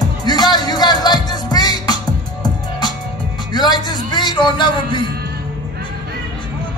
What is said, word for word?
You guys, you guys like this beat? You like this beat or never beat?